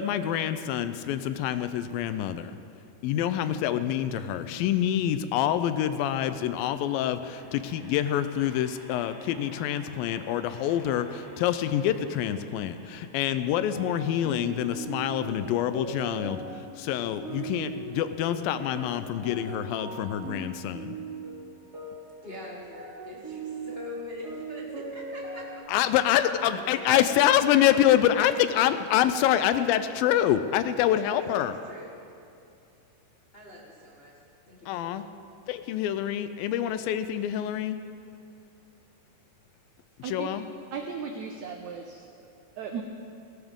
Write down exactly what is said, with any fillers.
my grandson spend some time with his grandmother. You know how much that would mean to her. She needs all the good vibes and all the love to keep get her through this uh, kidney transplant, or to hold her till she can get the transplant. And what is more healing than the smile of an adorable child? So you can't, don't, don't stop my mom from getting her hug from her grandson. Yeah, it's so manipulative. I, but I, I, I sounds manipulative, but I think I'm, I'm sorry. I think that's true. I think that would help her. Aw, thank you, Hillary. Anybody want to say anything to Hillary? Joelle? I think, I think what you said was, uh,